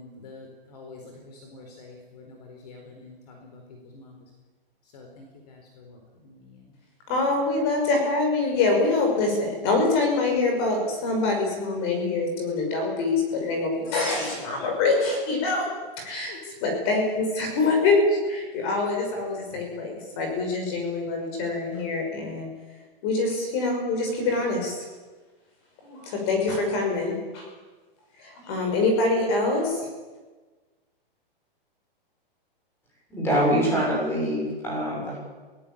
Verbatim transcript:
the hallways looking for somewhere safe where nobody's yelling and talking about people's mamas. So thank you guys for welcoming me in. Oh, we love to have you. Yeah, we don't listen. The only time you might hear about somebody's mama in here is doing the dope beats, but it ain't gonna be nobody's mama, really, you know? But thank you so much. You're always, it's always a safe place. Like, we just genuinely love each other in here, and we just, you know, we just keep it honest. So thank you for coming. Um, anybody else? That we trying to leave um,